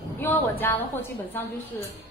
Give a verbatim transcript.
因为我家的货基本上就是